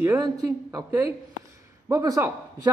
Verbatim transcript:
tá ok? Bom, pessoal, já